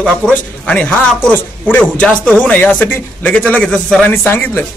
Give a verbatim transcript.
आक्रोश आणि हा आक्रोश पुढे जास्त होऊ नये यासाठी लगेच लगेच जसं सरांनी सांगितलं